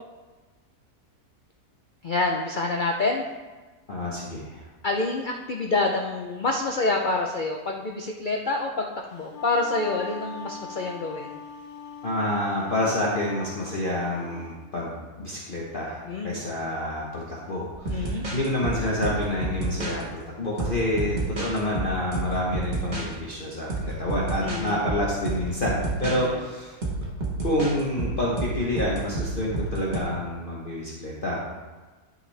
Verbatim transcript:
Ayan, umpisahan na natin. Ah, sige. Aling aktibidad ang mas masaya para sa'yo, pagbibisikleta o pagtakbo? Para sa'yo, alin ang mas masayang gawin? Ah, para sa'kin mas masaya ang pagbisikleta Hmm. kaysa pagtakbo. Mhm. Hindi ko naman sinasabi na hindi masaya ang pagtakbo kasi totoo naman na marami rin pang benepisyo sa ating katawan at Mm. nakaka-relax din minsan. Pero kung pagpipilian, mas gustuhin ko talaga ang magbibisikleta.